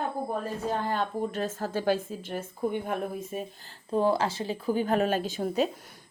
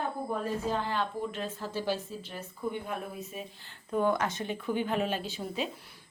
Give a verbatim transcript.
আপু বলে যে হ্যাঁ আপু ড্রেস হাতে পাইছি, ড্রেস খুবই ভালো হয়েছে। তো আসলে খুবই ভালো লাগে শুনতে।